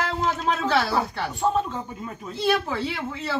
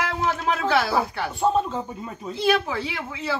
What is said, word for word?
É uma da madrugada, lascado. Só madrugada pra desmaitou aí? Ia, pô, ia, ia.